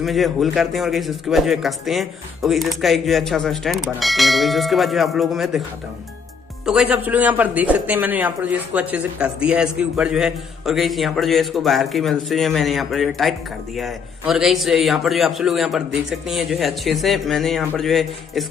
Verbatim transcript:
में जो है होल करते हैं और गाइस उसके बाद जो है कसते हैं और गाइस इसका एक जो है अच्छा सा स्टैंड बनाते हैं। तो गाइस उसके बाद जो है आप लोगों को मैं दिखाता हूँ। तो गाइस आप चलो यहाँ पर देख सकते हैं मैंने यहाँ पर जो इसको अच्छे से कस दिया है इसके ऊपर जो है और गाइस यहाँ पर जो है इसको बाहर की मदद से जो है मैंने यहाँ पर जो है टाइट कर दिया है। और गाइस यहाँ पर जो आप लोग यहाँ पर देख सकते हैं जो है अच्छे से मैंने यहाँ पर जो है